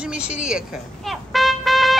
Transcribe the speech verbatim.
de mexerica? É.